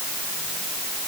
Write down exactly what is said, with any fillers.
(no speech)